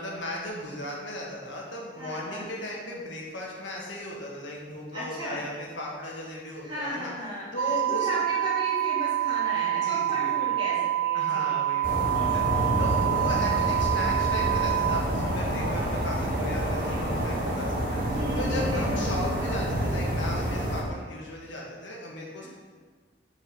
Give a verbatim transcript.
मतलब मैं जब गुजरात में रहता था तब हाँ, मॉर्निंग के हाँ। टाइम पे ब्रेकफास्ट में ऐसे ही होता था, लाइक ढोकला हो अच्छा। गया या फिर फाफड़ा जलेबी हो गया, हाँ, है हाँ, ना? हाँ। तो अ, उस गुजरातियों का तो ये फेमस खाना है, जी, जी। कम्फर्ट फूड कह सकते हैं। जी। हाँ, वही वही चीज़ है। तो वो एक्चुअली एक स्नैक्स टाइप में रहता था, आप सुबह ब्रेकफास्ट में खा सकते हो या फिर इवनिंग टाइम में खा सकते हो। हुँ, तो हुँ, जब हुँ। हम शॉप पे जाते थे, लाइक मैं और मेरे पापा यूजुअली जाते थे, मेरे को